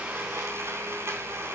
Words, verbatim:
(no speech)